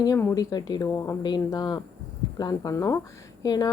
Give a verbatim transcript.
இங்கே முடி கட்டிடுவோம் அப்படின்னு தான் பிளான் பண்ணோம். ஏன்னா